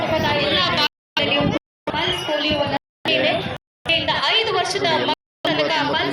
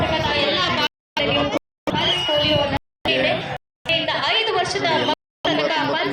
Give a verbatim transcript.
ಇಂದ ಐದು ವರ್ಷದ